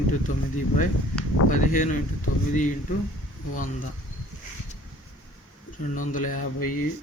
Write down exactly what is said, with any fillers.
into తొమ్మిది by పదిహేను into తొమ్మిది ఇంటూ వంద రెండు వందల యాభై